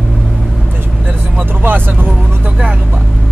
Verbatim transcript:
Tens que meter assim uma turbaça no, no teu carro, pá.